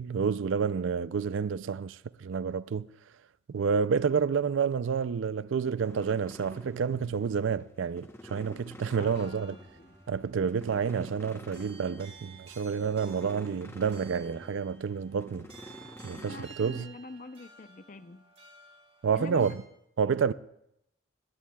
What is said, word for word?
رز ولبن جوز الهند الصراحة مش فاكر إن أنا جربته. وبقيت أجرب لبن بقى المنزوع اللاكتوز اللي كان بتاع جاينا، بس على فكرة الكلام ما كانش موجود زمان، يعني جاينا ما كانتش بتعمل لبن منزوع ده. أنا كنت بيطلع عيني عشان أعرف أجيب ألبان، عشان أوري إن أنا الموضوع عندي مدمج، يعني حاجة ما بتلمس بطني ما فيهاش لاكتوز. اللبن برضه بيت- بيتعبني. هو على فكرة اللبن هو هو بيتعب